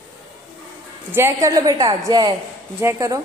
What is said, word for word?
जय कर लो बेटा, जय जय करो।